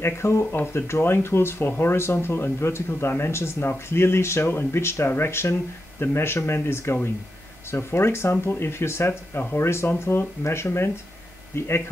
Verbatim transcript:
echo of the drawing tools for horizontal and vertical dimensions now clearly show in which direction the measurement is going. So for example, if you set a horizontal measurement, the echo